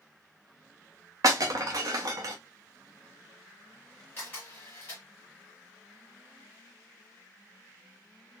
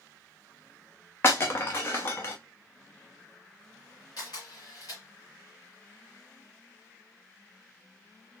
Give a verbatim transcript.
(no speech)